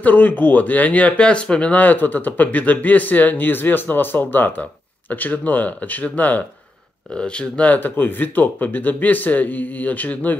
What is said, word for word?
второй год, и они опять вспоминают вот это победобесие неизвестного солдата. Очередное, очередная, очередная такой виток победобесия и, и очередной